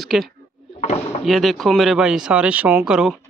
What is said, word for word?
इसके ये देखो मेरे भाई सारे शौक करो।